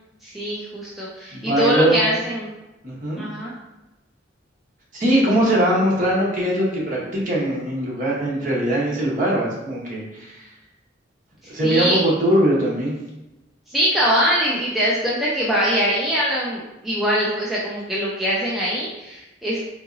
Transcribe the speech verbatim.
Sí, justo. Y todo lo que Bailó. hacen, Ujú. ajá. Sí, cómo se va mostrando qué es lo que practican en lugar, en realidad en ese lugar, ¿va? Es como que se mira un poco Sí, turbio también. sí, cabal, y, y te das cuenta que va, y ahí hablan igual, o sea, como que lo que hacen ahí es